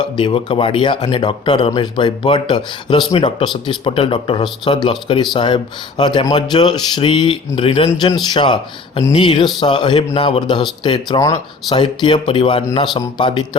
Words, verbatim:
દેવકવાડિયા અને doctor Rameshbhai Bhatt, Rashmi doctor Satish Patel, doctor Harshad લશ્કરી સાહેબ તેમજ શ્રી નિરંજન શાહ નીર સાહેબના વરદ હસ્તે ત્રણ સાહિત્ય પરિવારના સંપાદિત